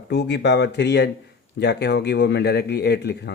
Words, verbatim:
To की power three है, जाके होगी वो मैं डायरेक्टली एट लिख रहा हूँ।